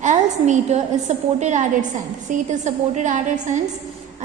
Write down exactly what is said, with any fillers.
L's meter is supported at its end. See, it is supported at its ends.